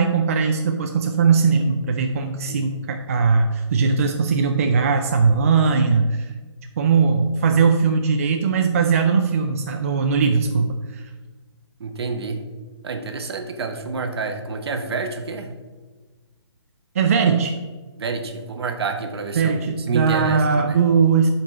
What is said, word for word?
comparar isso depois quando você for no cinema, pra ver como que se a- os diretores conseguiram pegar essa manha, de como fazer o filme direito, mas baseado no filme, sabe? No, no livro, desculpa. Entendi. Ah, interessante, cara. Deixa eu marcar. Como é que é? Vert o quê? É Verity. Verity. Vou marcar aqui pra ver se, eu- Verity, se me interessa da, também. do